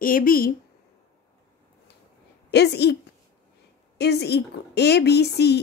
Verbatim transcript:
A B is is A B C